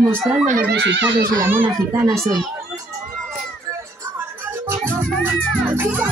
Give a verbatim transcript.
Mostrando los resultados de la mona gitana Sol.